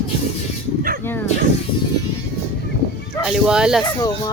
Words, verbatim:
Yan. Aliwalas ho.